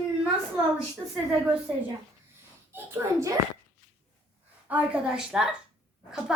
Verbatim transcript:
Nasıl alıştı size göstereceğim. İlk önce arkadaşlar kapat